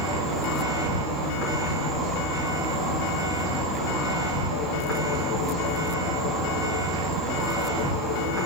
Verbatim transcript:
(no speech)